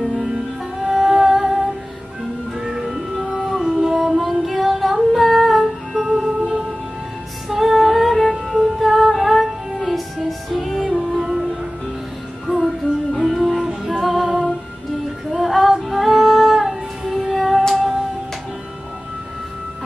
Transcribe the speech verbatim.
Rindunya manggil namaku, sadarku tak lagi di sisimu. Ku tunggu kau di keabadian.